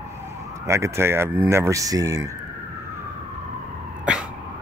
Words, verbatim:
I can tell you, I've never seen